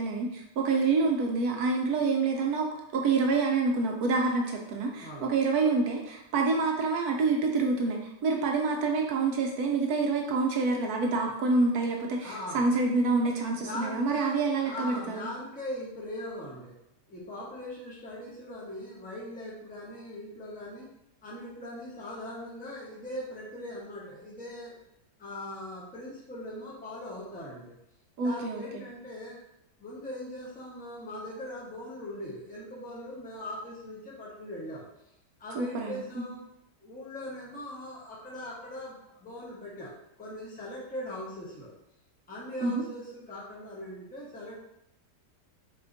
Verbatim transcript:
అని ఒక ఇల్లు ఉంటుంది. ఆ ఇంట్లో ఏం లేదన్నా ఒక ఇరవై అని అనుకున్నాం, ఉదాహరణకు చెప్తున్నా. ఒక ఇరవై ఉంటే పది మాత్రమే అటు ఇటు తిరుగుతున్నాయి. మీరు పది మాత్రమే కౌంట్ చేస్తే మిగతా ఇరవై కౌంట్ చేయలేరు కదా, అవి దాక్కొని ఉంటాయి, లేకపోతే సన్సైడ్ మీద ఉండే ఛాన్సెస్ ఉన్నాయి కదా, మరి అవి ఎలా లెక్క పెడతారు? దానికే ఈ ప్రయోగం అండి. ఈ పాపులేషన్ స్టడీస్‌లోని వైల్డ్ లైఫ్ గానీ, ఇంట్లో గానీ అన్నిట్లోని సాధారణంగా ఇదే ప్రక్రియ అనమాట. ఇదే ఆహ్, ప్రిన్సిపల్ ఏమో ఫాలో అవుతారండి. ఓకే. ఓకే. దానికేంటంటే ముందు ఏం చేస్తాం, మా దగ్గర బోనులు ఉండేవి. ఎలుక బోనులు మేము ఆఫీస్ నుంచే పట్టుకుని వెళ్ళాం. అవేం సూపర్ అండి. చేసాం, ఊళ్ళోనేమో అక్కడ, అక్కడ బోనులు పెట్టాం. కొన్ని సెలెక్టెడ్ హౌసెస్‌లో. అన్ని హుహు. Houses కాకుండానంటే select